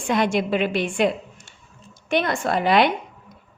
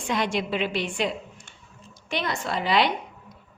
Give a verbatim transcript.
sahaja berbeza. Tengok soalan.